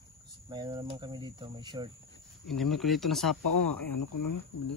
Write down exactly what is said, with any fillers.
May ano naman kami dito, may short. Hindi mo ko dito nasapa ko nga. Ano ko lang.